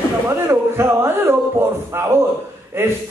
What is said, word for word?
Camarero, camarero, por favor.